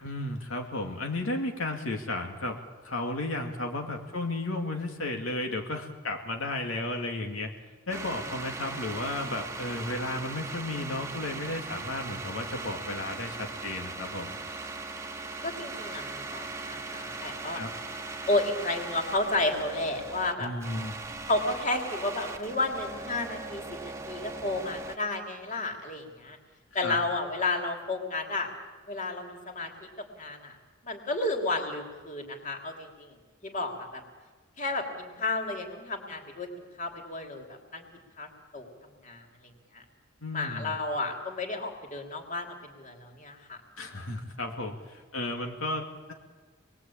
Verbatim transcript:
อืมครับผมอันนี้ได้มีการสื่อสารกับเขาหรือยังครับว่าแบบช่วงนี้ยุ่งเป็นพิเศษเลยเดี๋ยวก็กลับมาได้แล้วอะไรอย่างเงี้ยได้บอกเขาไหมครับหรือว่าแบบเออเวลามันไม่ค่อยมีเนาะก็เลยไม่ได้สามารถเหมือนกับว่าจะบอกเวลาได้ชัดเจนอะครับผมก็จริงๆอะมันบอกนะคะแต่ก็ครับโอ้อีกใจหนึ่งเราเข้าใจเขาแหละว่าแบอืบมเขาก็แค่คิดว่าแบบเฮ้ยวันหนึ่งห้านาทีสิบนาทีก็โทรมาก็ได้ไหมล่ะอะไรอย่างเงี้ยคแต่เราอะรับเวลาเราโฟกัสอะเวลาเรามีสมาธิกับงานอะมันก็ลืมวันลืมคืนนะคะเอาจริงๆที่บอกอะแบบแค่แบบกินข้าวเลยยังต้องทำงานไปด้วยกินข้าวไปด้วยเลยแบบนั่งกินข้าวที่โต๊ะทำงานอะไรอย่างเงี้ยอืม หมาเราอะก็ไม่ได้ออกไปเดินนอกบ้านมาเป็นเดือนแล้วเนี่ยค่ะ ครับผมเออมันก็